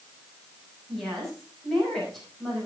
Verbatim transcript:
Yes, marriage. Mother